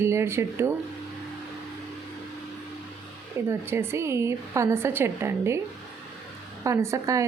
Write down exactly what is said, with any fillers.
జిల్లేడు చెట్టు, ఇది వచ్చేసి పనస చెట్టు అండి. పనసకాయ